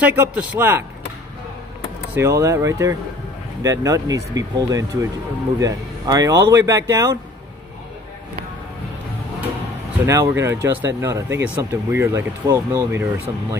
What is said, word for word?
take up the slack. See all that right there? That nut needs to be pulled into it. Move that. All right, all the way back down. So now we're gonna adjust that nut. I think it's something weird, like a twelve millimeter or something like